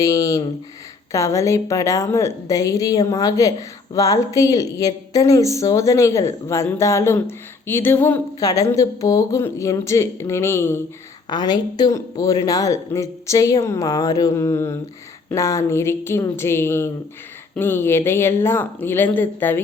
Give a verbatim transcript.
கவலைப்படாமல் தைரியமாக வாழ்க்கையில் எத்தனை சோதனைகள் வந்தாலும் இதுவும் கடந்து போகும் என்று நினை. அனைத்தும் ஒரு நாள் நிச்சயம் மாறும். நான் இருக்கின்றேன். நீ எதையெல்லாம் இழந்து தவி